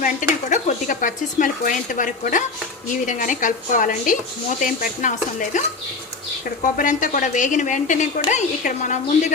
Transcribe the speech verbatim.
వెంటనే కూడా కొద్దిగా పచ్చి స్మెల్ పోయేంత వరకు కూడా ఈ విధంగానే కలుపుకోవాలండి. మూత ఏం పెట్టిన అవసరం లేదు. ఇక్కడ కొబ్బరి అంతా కూడా వేగిన వెంటనే కూడా ఇక్కడ మనం ముందుగా